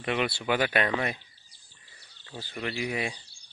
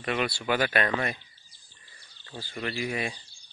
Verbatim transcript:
बिल्कुल सुबह का टाइम है तो सूरज भी है